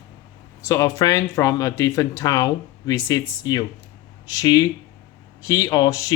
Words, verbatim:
So a friend from a different town visits you. She, he or she